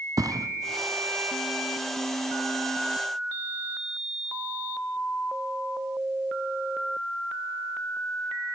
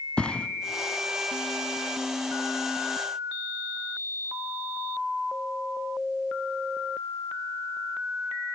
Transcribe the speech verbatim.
(no speech)